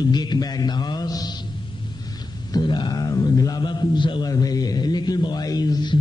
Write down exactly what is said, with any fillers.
get back the horse. The Lava Kusa were very little boys